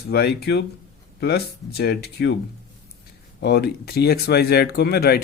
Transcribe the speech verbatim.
Y cube plus Z cube, और three x Y Z को मैं राइट